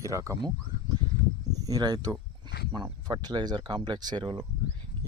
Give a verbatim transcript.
ఈ రకము. ఈ రైతు మనం ఫర్టిలైజర్ కాంప్లెక్స్ ఎరువులు